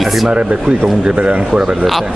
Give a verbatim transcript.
Rimarrebbe qui comunque per ancora per del tempo.